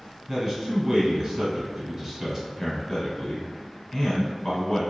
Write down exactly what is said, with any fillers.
that is too weighty a subject to be discussed parenthetically, and by what